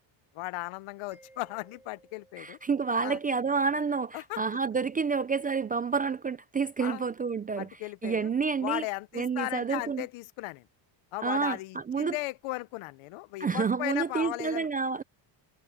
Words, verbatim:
వాడు ఆనందంగా వచ్చి అవన్నీ పట్టుకెళ్ళిపోయాడు. ఇంక అది వాళ్ళకి అదో ఆనందం. ఆహా! దొరికింది ఒకేసారి బంపర్ అనుకుంటా ఆ! తీసుకెళ్ళిపోతూ ఉంటారు. పట్టుకెళ్ళిపోయాడు. ఇయన్నీ అండి వాడు నేను ఎంతిస్తారంటే చదువుకున్న అంతే తీసుకున్నా నేను. ఆ! ఆ! వాడు అది ముందు ఇచ్చిందే ఎక్కువనుకున్నాను నేను. ఇవ్వకపోయినా ముందు తీసుకెళ్ళడం పర్వాలేదని గావాలి.